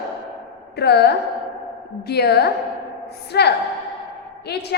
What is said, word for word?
ત્ર, ગ્ય, સ્ર. એ